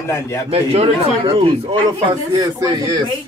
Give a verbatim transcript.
Majority rules. All of us here say yes.